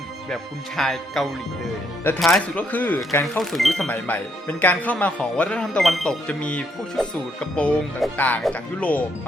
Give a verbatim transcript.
แบบคุณชายเกาหลีเลยและท้ายสุดก็คือการเข้าสู่ยุคสมัยใหม่เป็นการเข้ามาของวัฒนธรรมตะวันตกจะมีพวกชุดสูทกระโปรงต่างๆจากยุโรป